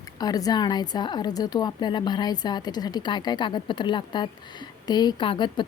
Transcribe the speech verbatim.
अर्ज आणायचा, अर्ज तो आपल्याला भरायचा, त्याच्यासाठी काय काय कागदपत्र लागतात ते कागदपत्र